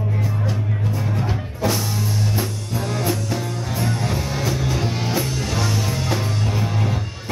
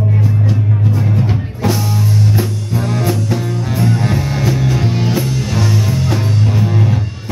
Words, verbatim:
(no speech)